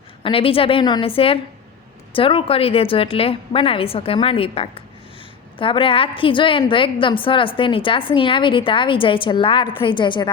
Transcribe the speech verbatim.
અને બીજા બહેનોને શેર જરૂર કરી દેજો એટલે બનાવી શકે માંડવી પાક. તો આપણે હાથથી જોઈએ ને તો એકદમ સરસ તેની ચાસણી આવી રીતે આવી જાય છે, લાર થઈ જાય છે.